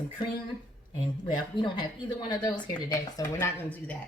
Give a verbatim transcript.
some cream. And well, we don't have either one of those here today, so we're not going to do that.